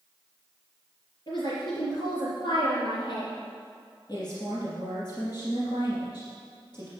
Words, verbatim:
It was like heaping coals of fire on my head. It is formed of words from the Chinook language. To